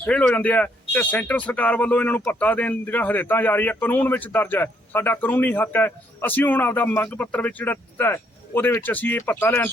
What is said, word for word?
Fail ਹੋ ਜਾਂਦੇ ਆ ਤੇ ਸੈਂਟਰ ਸਰਕਾਰ ਵੱਲੋਂ ਇਹਨਾਂ ਨੂੰ ਭੱਤਾ ਦੇਣ ਦੀਆਂ ਹਦਾਇਤਾਂ ਜਾਰੀ ਹੈ। ਕਾਨੂੰਨ ਵਿੱਚ ਦਰਜ ਹੈ, ਸਾਡਾ ਕਾਨੂੰਨੀ ਹੱਕ ਹੈ। ਅਸੀਂ ਹੁਣ ਆਪਦਾ ਮੰਗ ਪੱਤਰ ਵਿੱਚ ਜਿਹੜਾ ਦਿੱਤਾ ਹੈ ਉਹਦੇ ਵਿੱਚ ਅਸੀਂ ਇਹ ਭੱਤਾ ਲੈਣ